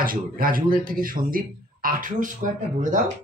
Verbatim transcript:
রাজুর রাজুরের থেকে সন্দীপ আঠেরো স্কোয়ারটা বলে দাও।